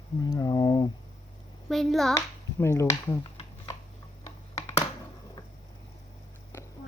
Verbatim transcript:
ไม่เอาไม่หรอไม่รู้ครับ